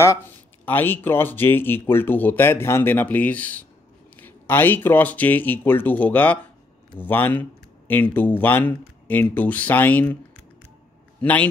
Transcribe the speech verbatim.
I cross J equal to होता है, ध्यान देना please, I cross J equal to होगा one into one into sine nine